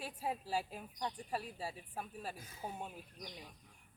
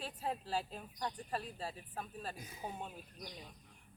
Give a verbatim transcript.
stated like emphatically that it's something that is common with women.